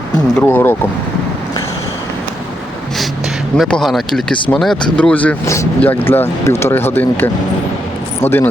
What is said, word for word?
другого року. Непогана кількість монет, друзі, як для півтори годинки.